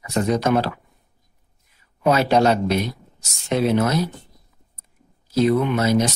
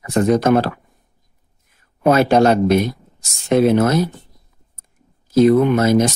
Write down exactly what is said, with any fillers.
আচ্ছা, যেহেতু আমার ওয়াইটা লাগবে সেভেন ওয়াই কিউ মাইনাস